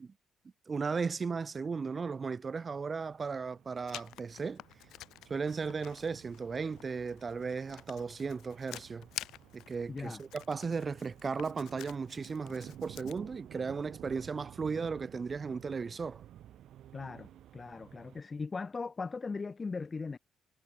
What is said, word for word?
una décima de segundo, ¿no? Los monitores ahora para, para P C suelen ser de, no sé, ciento veinte, tal vez hasta doscientos hercios, y que, que Ya. son capaces de refrescar la pantalla muchísimas veces por segundo y crean una experiencia más fluida de lo que tendrías en un televisor. Claro, claro, claro que sí. ¿Y cuánto, cuánto tendría que invertir en eso?